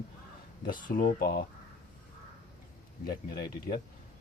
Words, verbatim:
the slope of, let me write it here,